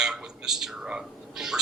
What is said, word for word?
with Mister Uh, Cooper